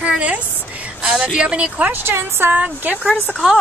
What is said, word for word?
Curtis. Um, if you have any questions, uh, give Curtis a call.